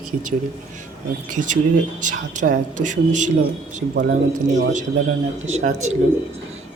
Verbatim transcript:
খিচুড়ি খিচুড়ির স্বাদটা এত সুন্দর ছিল সে বলার মতনই, অসাধারণ একটা স্বাদ ছিল।